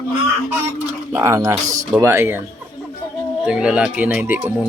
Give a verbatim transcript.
maangas. Babae yan. Ito yung lalaki na hindi ko muna